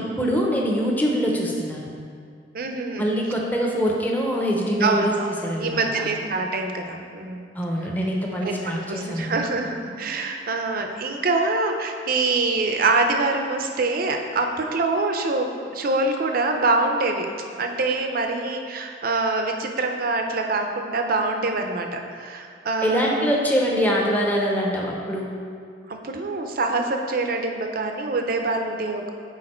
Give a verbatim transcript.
ఇప్పుడు నేను యూట్యూబ్‌లో చూస్తున్నాను. మళ్ళీ కొత్తగా ఫోర్ కేనో హెచ్‌డీనో అవును. రిలీజ్ అవును. ఈ చేశారనమాట. మధ్యనే స్టార్ట్ అయింది కదా! హ్మ్. అవును. నేనింక మళ్ళీ స్టార్ట్ చేశాను. ఆ! ఇంకా ఈ ఆదివారమొస్తే అప్పట్లో షో షోలు కూడా బావుండేవి. అంటే మరీ ఆహ్, విచిత్రంగా అట్లా కాకుండా బావుండేవన్నమాట. ఆహ్ ఎలాంటివొచ్చేవండి ఆదివారాలలో అంట అప్పుడు? అప్పుడు 'సాహసం చేరా డింబక' అని ఉదయ్ భానుది ఒక